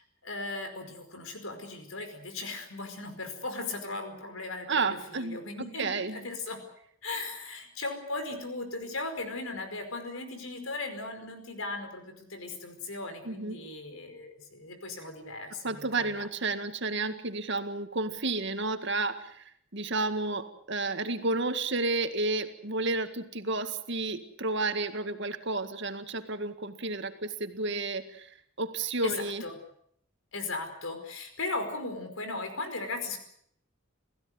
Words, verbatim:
Ehm, oddio, ho conosciuto anche genitori che invece vogliono per forza trovare un problema nel proprio Ah, figlio, quindi okay. adesso c'è un po' di tutto. Diciamo che noi non abbia quando diventi genitore non non ti danno proprio tutte le istruzioni, Mh-mh. quindi sì, e poi siamo A diversi quanto l'uno con pare non c'è l'altro. non c'è neanche, diciamo, un confine, no, tra, diciamo, ehm, riconoscere e volere a tutti i costi trovare proprio qualcosa, cioè non c'è proprio un confine tra queste due opzioni. Esatto, esatto. Però comunque noi quando i ragazzi s